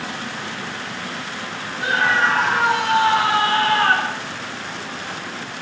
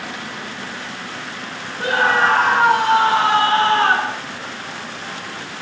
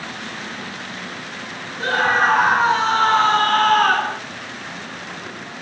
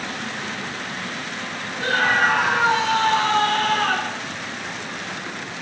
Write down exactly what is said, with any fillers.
(no speech)